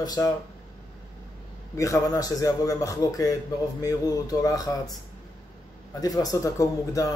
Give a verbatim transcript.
אפשר בלי כוונה שזה יבוא למחלוקת ברוב מהירות או לחץ. עדיף לעשות הכל מוקדם,